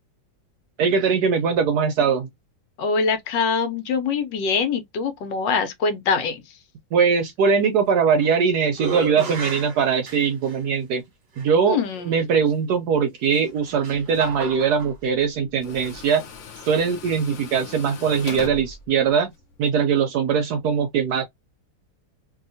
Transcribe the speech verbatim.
Hay que tener que me cuenta cómo has estado. Hola Cam, yo muy bien, ¿y tú cómo vas? Cuéntame. Pues polémico para variar y necesito ayuda femenina para este inconveniente. Yo Hmm, me pregunto por qué usualmente la mayoría de las mujeres en tendencia suelen identificarse más con la idea de la izquierda, mientras que los hombres son como que más